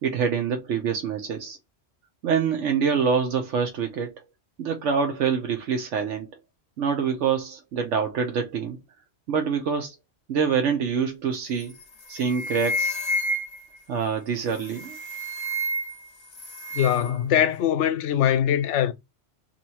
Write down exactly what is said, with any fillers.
it had in the previous matches. When India lost the first wicket, the crowd fell briefly silent, not because they doubted the team, but because they weren't used to see seeing cracks uh, this early. Yeah, that moment reminded